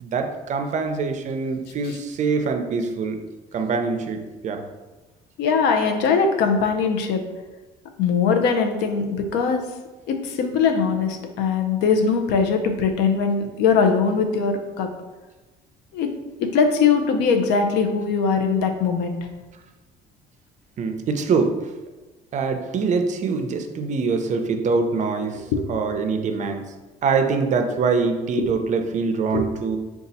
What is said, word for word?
That compensation feels safe and peaceful. Companionship, yeah. Yeah, I enjoy that companionship more than anything because it's simple and honest, and there's no pressure to pretend when you're alone with your cup. It, it lets you to be exactly who you are in that moment. Hmm. It's true. Uh, tea lets you just to be yourself without noise or any demands. I think that's why tea totally feel drawn to